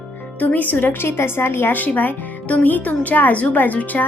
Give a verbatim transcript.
तुम्ही सुरक्षित असाल याशिवाय तुम्ही तुमच्या आजूबाजूच्या